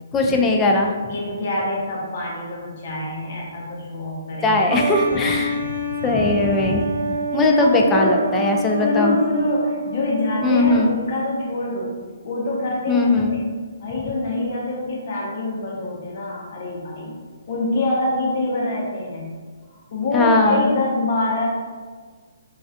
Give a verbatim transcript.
कुछ नहीं करा। जिनके आगे सब पानी तुम चाय, ऐसा कुछ वो चाय करेंगे। सही है भाई, मुझे तो बेकार लगता है ऐसे सुनो बताओ। सुनो, जो जाते हैं हम्म ना हम्म उनका तो छोड़ दो, वो तो करते हैं हम्म करते हम्म। हैं। भाई जो नहीं जाते उनके फैमिली मेंबर्स होते हैं ना, अरे भाई उनके अलग ही तेवर रहते हैं। वो भाई हाँ दस बारह